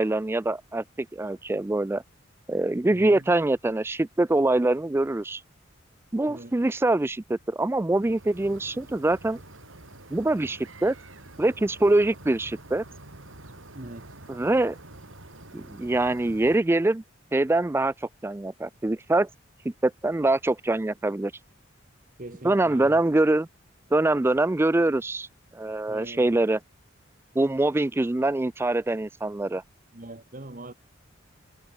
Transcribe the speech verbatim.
olaylarını ya da erkek erkeğe böyle e, gücü yeten yetene şiddet olaylarını görürüz. Bu fiziksel bir şiddettir. Ama mobbing dediğimiz şey de zaten bu da bir şiddet ve psikolojik bir şiddet Evet. ve yani yeri gelir şeyden daha çok can yakar. Fiziksel şiddetten daha çok can yakabilir. Kesinlikle Dönem öyle. dönem görü dönem dönem görüyoruz e, Evet. şeyleri. Bu mobbing yüzünden intihar eden insanları. Evet, değil mi? Maalesef.